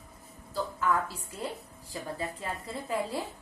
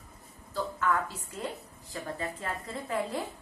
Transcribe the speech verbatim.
तो आप इसके शब्द अर्थ याद करें। पहले